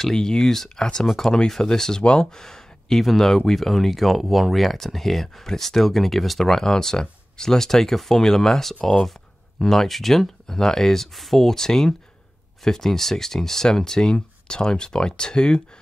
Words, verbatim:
actually use atom economy for this as well, even though we've only got one reactant here, but it's still going to give us the right answer. So let's take a formula mass of nitrogen, and that is fourteen, fifteen, sixteen, seventeen times by two.